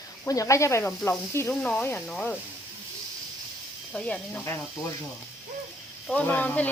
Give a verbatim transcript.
Ôi nhỏ cái cho bài bầm lỏng chi lúc nói à nó. Thôi giờ nên nó. Nó cái nó tua rồi. Tua non thế